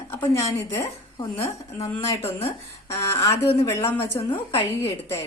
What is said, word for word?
അപ്പൊ ഞാനിത് ഒന്ന് നന്നായിട്ടൊന്ന് ആദ്യം ഒന്ന് വെള്ളം വെച്ചൊന്ന് കഴുകി എടുത്തായിരുന്നു.